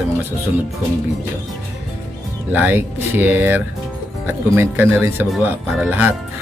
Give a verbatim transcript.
sa mga susunod kong video. Like, share, at comment ka na rin sa baba para lahat